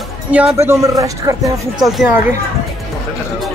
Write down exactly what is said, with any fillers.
यहाँ पे दो मिनट रेस्ट करते हैं फिर चलते हैं आगे।